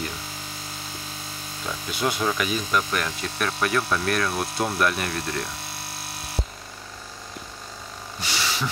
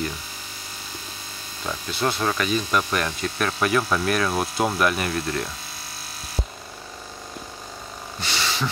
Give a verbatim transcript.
Так, пятьсот сорок один ппм. Теперь пойдем померяем вот в том дальнем ведре.